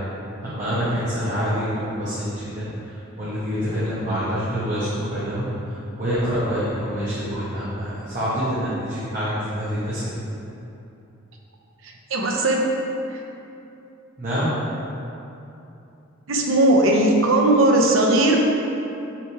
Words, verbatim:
أمّا أنا كإنسان عادي وبسيط جدًا، والذي يتكلم مع الطفل ويسكت بينهم ويقرأ ويأكل ويشرب وينام، صعب جدًا أن أجد معك مثل هذه القصة. يبسط. نعم. اسمه الكونغر الصغير.